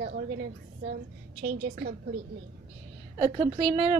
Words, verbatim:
the organism changes completely. A complete